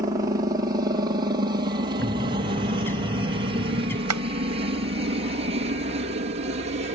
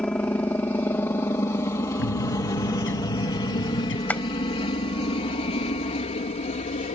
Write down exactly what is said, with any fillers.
(no speech)